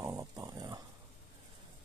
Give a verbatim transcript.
好了吧呀。